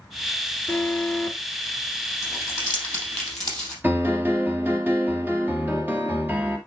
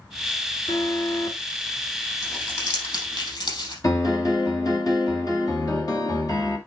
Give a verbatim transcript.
(no speech)